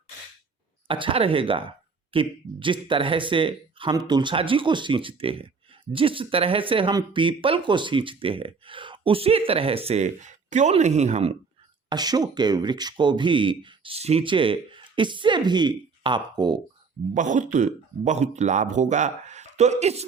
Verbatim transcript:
अच्छा रहेगा कि जिस तरह से हम तुलसा जी को सींचते हैं, जिस तरह से हम पीपल को सींचते हैं, उसी तरह से क्यों नहीं हम अशोक के वृक्ष को भी सींचे। इससे भी आपको बहुत बहुत लाभ होगा। तो इस